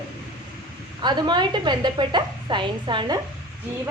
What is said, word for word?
അതുമായിട്ട് ബന്ധപ്പെട്ട സയൻസ് ആണ് ജീവ